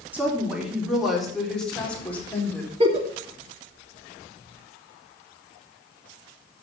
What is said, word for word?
Suddenly, he realized that his task was ended.